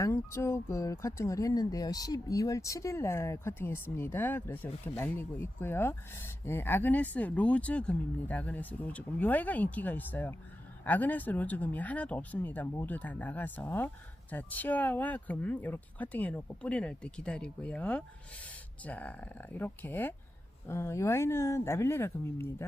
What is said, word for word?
양쪽을 커팅을 했는데요. 십이월 칠일날 커팅했습니다. 그래서 이렇게 말리고 있고요. 예, 아그네스 로즈금입니다. 아그네스 로즈금. 이 아이가 인기가 있어요. 아그네스 로즈금이 하나도 없습니다. 모두 다 나가서. 자, 치와와 금 이렇게 커팅해 놓고 뿌리 날 때 기다리고요. 자, 이렇게 어, 이 아이는 나빌레라 금입니다.